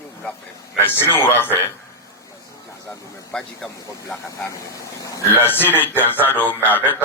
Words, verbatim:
lasini wura fɛ lasiri jansa don mais a bɛ